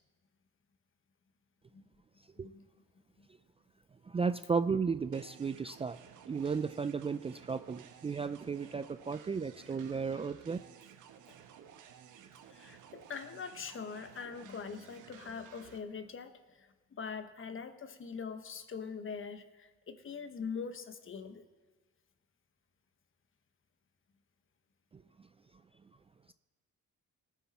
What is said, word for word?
That's probably the best way to start. You learn the fundamentals properly. Do you have a favorite type of pottery, like stoneware or earthenware? I'm not sure I'm qualified to have a favorite yet, but I like the feel of stoneware. It feels more sustainable.